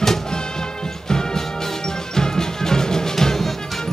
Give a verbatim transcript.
(no speech)